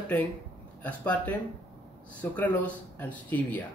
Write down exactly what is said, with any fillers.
aspartame, sucralose and stevia.